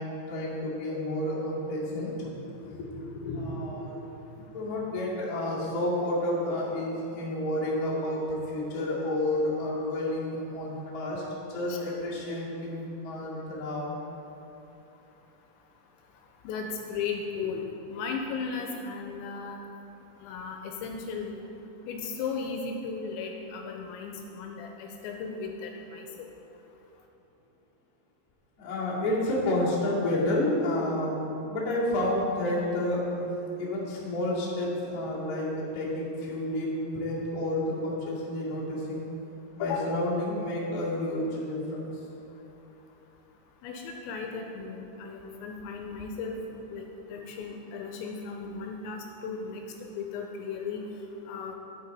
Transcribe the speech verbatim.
and trying to be a more uh, present. Uh, to not get uh, so caught up uh, in, in worrying about the future or uh, dwelling on the past, just appreciating uh, the now. That's great goal. Mindfulness and uh, uh, essential. It's so easy to let our minds wander. I struggle with that myself. Uh, it's a constant battle, uh, but I found that the even small steps uh, like taking few deep breaths or the consciously noticing my surrounding make a huge difference. I should try that more. I often find myself like rushing, rushing from one task to next without really uh,